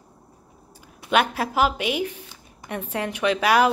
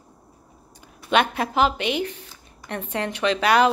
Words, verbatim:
black pepper beef and san choy bao.